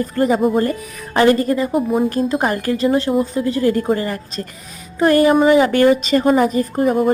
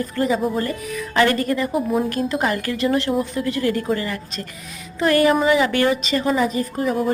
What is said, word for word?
স্কুলে যাবো বলে। আর এদিকে দেখো বোন কিন্তু কালকের জন্য সমস্ত কিছু রেডি করে রাখছে। তো এই আমরা বেরোচ্ছি এখন, আজ স্কুল যাবো বলে।